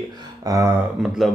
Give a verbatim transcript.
आ, मतलब